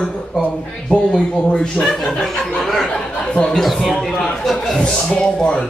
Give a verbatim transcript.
um, Bullwinkle Horatio from, from, from Small Bart.